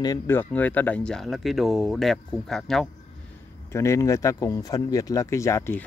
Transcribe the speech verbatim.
nên được người ta đánh giá là cái độ đẹp cũng khác nhau, cho nên người ta cũng phân biệt là cái giá trị